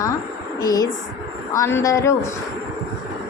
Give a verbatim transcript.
is on the roof.